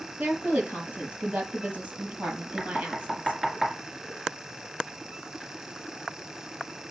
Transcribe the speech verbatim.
They are fully competent to conduct the business of the department in my absence.